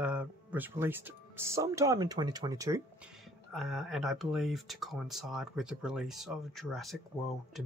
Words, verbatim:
uh, was released sometime in twenty twenty-two, uh, and I believe to coincide with the release of Jurassic World